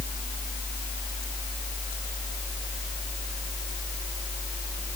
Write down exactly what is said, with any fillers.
(no speech)